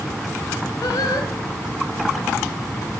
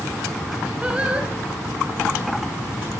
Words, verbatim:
(no speech)